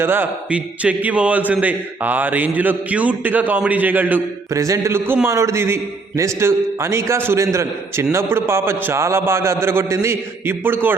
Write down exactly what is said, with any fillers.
కదా పిచ్చెక్కి పోవాల్సిందే. ఆ రేంజ్లో క్యూట్గా కామెడీ చేయగలడు. ప్రెజెంట్ లుక్ మనోడిది ఇది. నెక్స్ట్ అనికా సురేంద్రన్. చిన్నప్పుడు పాప చాలా బాగా అద్దరగొట్టింది. ఇప్పుడు కూడా